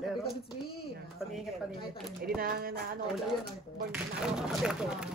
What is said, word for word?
Meron? Meron? Pag-ingat pa rin. Eh di na, na ano, born na ako.